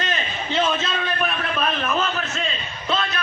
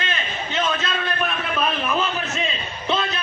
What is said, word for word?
એ ઓજારોને પણ આપણે બહાર લાવવા પડશે તો જ